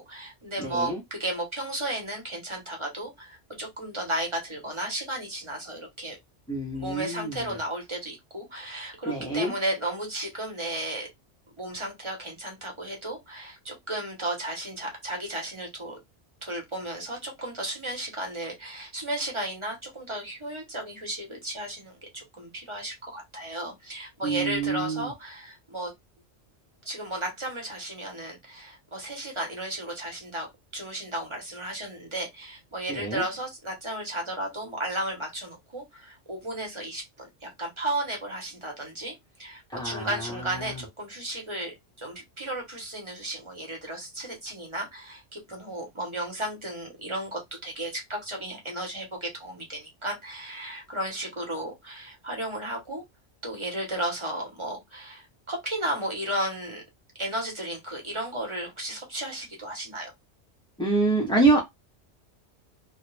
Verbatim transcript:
근데 뭐 네. 그게 뭐 평소에는 괜찮다가도 뭐 쪼끔 더 나이가 들거나 시간이 지나서 이렇게 몸의 상태로 음. 나올 때도 있고 그렇기 네. 때문에 너무 지금 내 몸 상태가 괜찮다고 해도 쪼끔 더 자신 자 자기 자신을 도 돌보면서 쪼끔 더 수면 시간을 수면 시간이나 쪼금 더 효율적인 휴식을 취하시는 게 쪼끔 필요하실 것 같아요. 뭐 예를 음. 들어서 뭐 지금 뭐 낮잠을 자시면은 뭐 세 시간 이런 식으로 자신다 주무신다고 말씀을 하셨는데 뭐 예를 네. 들어서 낮잠을 자더라도 뭐 알람을 맞춰 놓고 오 분에서 이십 분 약간 파워냅을 하신다든지 뭐 중간중간에 아. 쪼끔 휴식을 좀 피 피로를 풀 수 있는 휴식 뭐 예를 들어 스트레칭이나 깊은 호흡 뭐 명상 등 이런 것도 되게 즉각적인 에너지 회복에 도움이 되니깐 그런 식으로 활용을 하고 또 예를 들어서 뭐 커피나 뭐 이런 에너지 드링크 이런 거를 혹시 섭취하시기도 하시나요? 음 아니요.